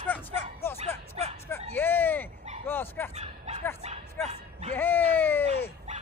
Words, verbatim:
Scrat, scrat, go, scrat, scrat, scrat, yay! Go, scrat, scrat, scrat, yay!